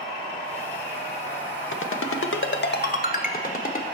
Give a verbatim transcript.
(no speech)